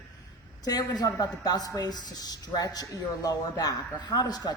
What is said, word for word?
Today I'm going to talk about the best ways to stretch your lower back, or how to stretch